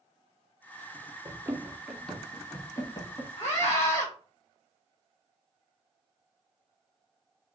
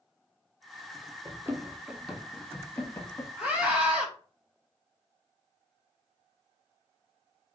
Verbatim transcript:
(no speech)